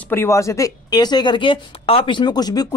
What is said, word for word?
परिभाषित है। ऐसे करके आप इसमें कुछ भी